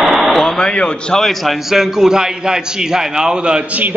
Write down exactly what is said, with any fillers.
我们有它会产生固态、液态、气态，然后的气态。